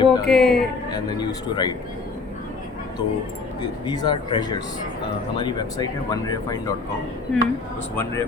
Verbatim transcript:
Okay. And then used to write. So these are treasures. Uh, हमारी website है one rare find dot com. उस one rare